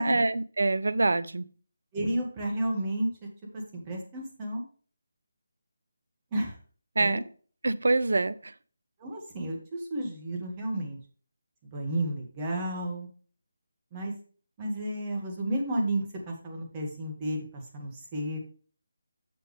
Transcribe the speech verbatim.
É, é verdade. Veio pra realmente, tipo assim: "Presta atenção". Né. É, pois é. Então, assim, eu te sugiro realmente, esse banhinho legal, mais mais ervas, o mesmo olhinho que você passava no pezinho dele, passar no seu.